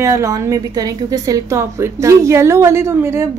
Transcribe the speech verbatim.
या लॉन में भी करें, क्योंकि सिल्क तो आप इतना ये येलो वाली तो मेरे